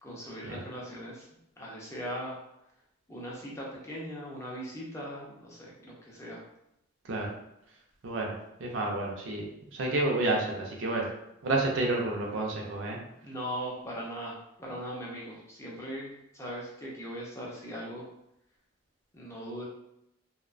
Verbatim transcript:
construir las relaciones, así sea una cita pequeña, una visita, no sé, lo que sea. claro. Bueno, es más, bueno, sí. O sea que voy a hacerlo, así que bueno. Gracias, Taylor, por los consejos, ¿eh? No, para nada, para nada, mi amigo. Siempre sabes que aquí voy a estar si algo, no dudes